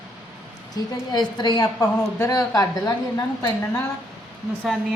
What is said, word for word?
ਠੀਕ ਹੈ ਜੀ। ਇਸ ਤਰ੍ਹਾਂ ਹੀ ਆਪਾਂ ਹੁਣ ਉਧਰ ਕੱਢ ਲਾਂਗੇ ਇਹਨਾਂ ਨੂੰ ਪੈਨ ਨਾਲ ਨਿਸ਼ਾਨੀਆਂ